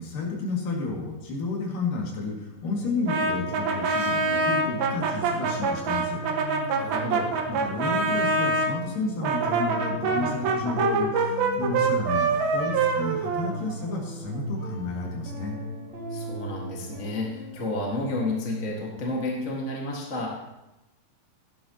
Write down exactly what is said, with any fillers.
最適な作業を自動で判断したり、音声入力で記録したりできるといった技術が進化しています。また、エアープラスやスマートセンサーの導入で導入され始めており、今後さらに効率化や働きやすさが進むと考えられていますね。そうなんですね。今日は農業についてとっても勉強になりました。